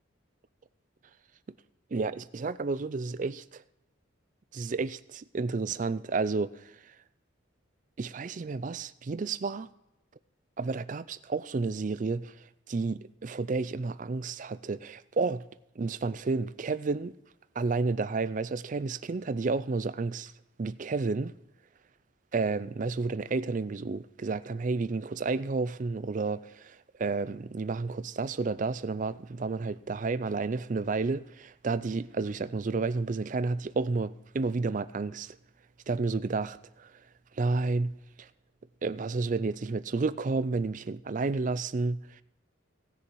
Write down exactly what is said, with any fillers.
Ja, ich, ich sag aber so, das ist echt, das ist echt interessant. Also, ich weiß nicht mehr, was, wie das war, aber da gab es auch so eine Serie, die, vor der ich immer Angst hatte. Boah, und es war ein Film, Kevin alleine daheim. Weißt du, als kleines Kind hatte ich auch immer so Angst wie Kevin. Ähm, weißt du, wo deine Eltern irgendwie so gesagt haben, hey, wir gehen kurz einkaufen oder ähm, wir machen kurz das oder das und dann war, war man halt daheim alleine für eine Weile. Da hatte ich, also ich sag mal so, da war ich noch ein bisschen kleiner, hatte ich auch immer, immer wieder mal Angst. Ich habe mir so gedacht, nein, äh, was ist, wenn die jetzt nicht mehr zurückkommen, wenn die mich hier alleine lassen?